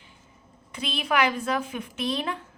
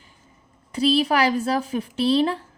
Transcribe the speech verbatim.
three fives are fifteen,